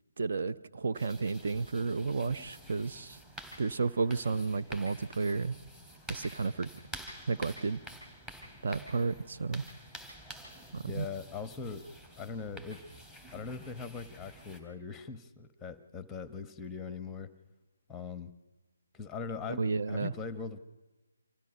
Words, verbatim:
did a whole campaign thing for Overwatch because they're so focused on like the multiplayer, they kind of neglected that part. So um, yeah, also I don't know it. I don't know if they have like actual writers at, at that like studio anymore. Um, cause I don't know. I oh, yeah. have you played World of